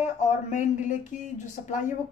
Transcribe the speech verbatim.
और main relay की जो सप्लाई है वो